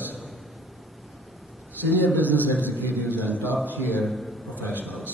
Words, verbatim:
Senior business executives and top-tier professionals.